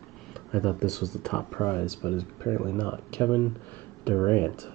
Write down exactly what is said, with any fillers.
I thought this was the top prize, but it's apparently not. Kevin Durant.